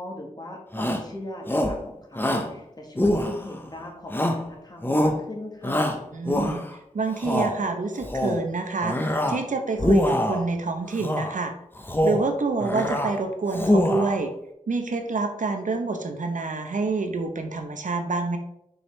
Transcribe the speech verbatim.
หรือว่าความเชื่อนะคะของเขาจะช่วยให้เห็นรากของวัฒนธรรมมากขึ้นค่ะอืมบางทีอะค่ะรู้สึกเขินนะคะที่จะไปคุยกับคนในท้องถิ่นนะคะหรือว่ากลัวว่าจะไปรบกวนเขาด้วยมีเคล็ดลับการเริ่มบทสนทนาให้ดูเป็นธรรมชาติบ้างไหม